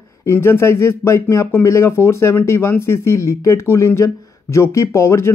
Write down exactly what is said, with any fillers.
engine size इस bike में आपको मिलेगा four seventy one CC liquid cool engine, जो कि पावर